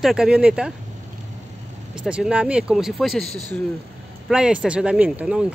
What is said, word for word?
Nuestra camioneta estacionada, es como si fuese su, su playa de estacionamiento, ¿no?